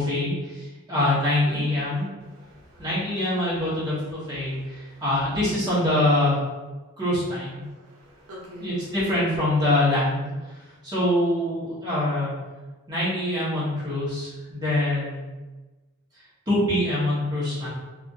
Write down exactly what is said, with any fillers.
buffet, uh, nine a m nine a m I'll go to the buffet. Uh, this is on the cruise time. Okay. It's different from the land. So uh, nine a m on cruise, then two p m on cruise land.